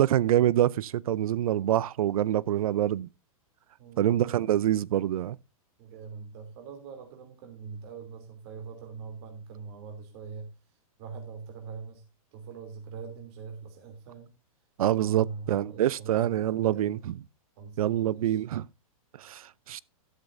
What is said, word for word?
ده كان جامد بقى في الشتاء، ونزلنا البحر وجالنا كلنا برد. فاليوم ده كان لذيذ برضه يعني. جامد ده. خلاص بقى لو كده ممكن نتقابل مثلا في أي فترة، نقعد بقى نتكلم مع بعض شوية. الواحد لو افتكر حاجة مثلا الطفولة والذكريات دي مش هيخلص يعني، فاهم؟ اه بالظبط، يعني فأنا قشطة يعني، خلينا يلا نتقابل. بينا. خلصانة يلا ماشي. بينا.